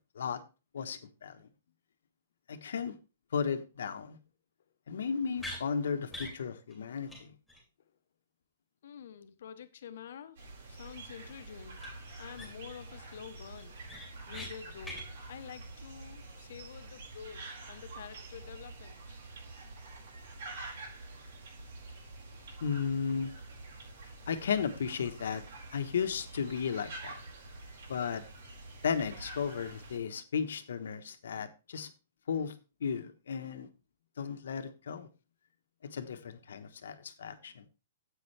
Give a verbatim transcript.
lot was compelling. I couldn't put it down. It made me ponder the future of humanity. Hmm, Project Shimara sounds intriguing. I'm more of a slow burn reader though. I like to savor the prose and the character development. Hmm, I can appreciate that. I used to be like that. But then I discovered these page turners that just pull you and don't let it go. It's a different kind of satisfaction.